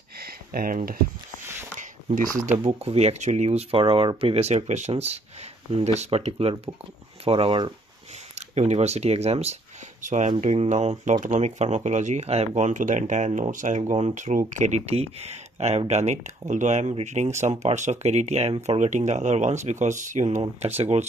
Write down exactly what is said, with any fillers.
and this is the book we actually use for our previous year questions, this particular book for our university exams. So I am doing now the autonomic pharmacology. I have gone through the entire notes. I have gone through K D T. I have done it. Although I am reading some parts of K D T, I am forgetting the other ones because you know that's a gold